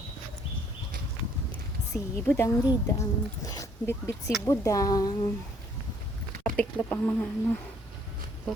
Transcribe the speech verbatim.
Si Budang Didang. Bit-bit si Budang. Patiklop ang mga ano.